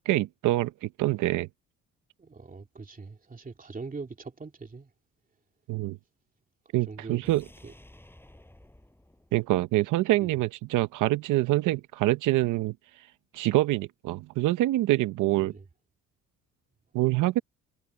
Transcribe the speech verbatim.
꽤 있더, 있던데. 어, 그지. 사실 가정교육이 첫 번째지. 음, 그 가정교육이 교수, 이게 그러니까 그 음, 선생님은 진짜 가르치는 선생, 가르치는 직업이니까 그 선생님들이 뭘, 그지. 뭘 하겠,